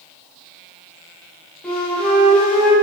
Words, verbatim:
(no speech)